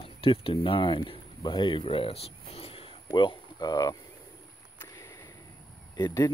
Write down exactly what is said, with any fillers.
Tifton nine Bahia grass. Well, uh, it didn't